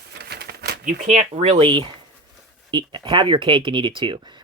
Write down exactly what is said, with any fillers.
you can't really eat, have your cake and eat it too.